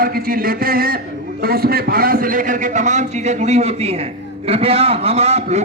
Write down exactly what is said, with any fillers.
की चीज लेते हैं तो उसमें भाड़ा से लेकर के तमाम चीजें जुड़ी होती हैं। कृपया हम आप